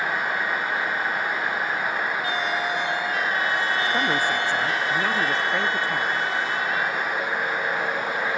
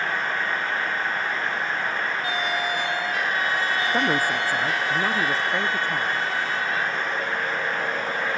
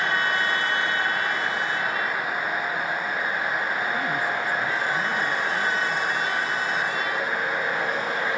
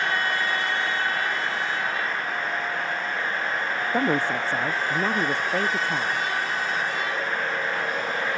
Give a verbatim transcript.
Someone thought so, and now he was afraid to tell.